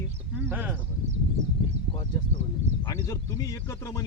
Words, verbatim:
Cost जास्त बनते. आणि जर तुम्ही एकत्र